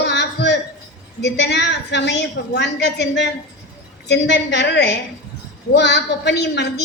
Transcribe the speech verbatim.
आप जितना समय भगवान का चिंतन चिंतन कर रहे हैं वो आप अपनी मर्जी